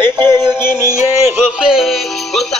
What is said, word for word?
Peguei o Guiné, vou ver, vou tá